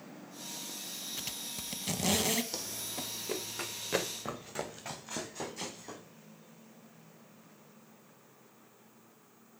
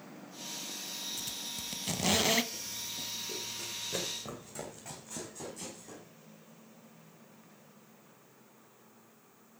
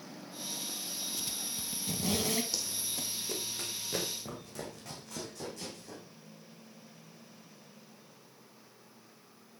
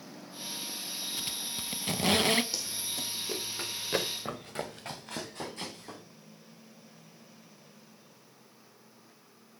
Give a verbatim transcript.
(no speech)